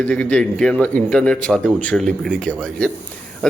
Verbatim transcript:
જે ઇન્ટરનેટ સાથે ઉછરેલી પેઢી કહેવાય છે.